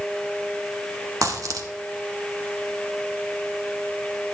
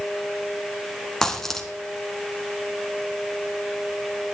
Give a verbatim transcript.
(no speech)